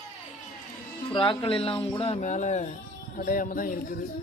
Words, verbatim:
புறாக்கள் எல்லாம் கூட மேலே அடையாமல் தான் இருக்குது.